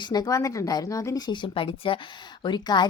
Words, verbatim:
ൊക്കെ വന്നിട്ടുണ്ടായിരുന്നു. അതിനുശേഷം പഠിച്ച ഒരു കാര്യം